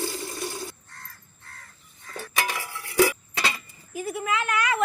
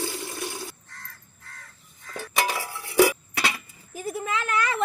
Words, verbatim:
இதுக்கு மேல